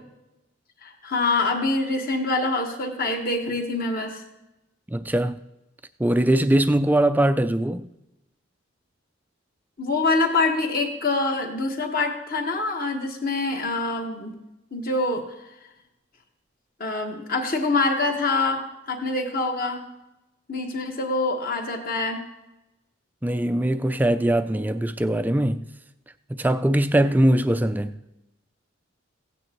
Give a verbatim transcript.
हाँ, अभी रिसेंट वाला हाउसफुल फाइव देख रही थी मैं बस। अच्छा, वो रितेश देशमुख वाला पार्ट है जो वो। वो वाला पार्ट नहीं, एक अ, दूसरा पार्ट था ना, अ, जिसमें अ, जो अ, अक्षय कुमार का था, आपने देखा होगा। बीच में से वो आ जाता है। नहीं, मेरे को शायद याद नहीं है अभी उसके बारे में। अच्छा, आपको किस टाइप की मूवीज पसंद है?